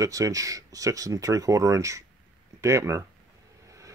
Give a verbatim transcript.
six inch, six and three quarter inch dampener.